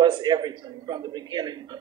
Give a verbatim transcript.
was everything from the beginning.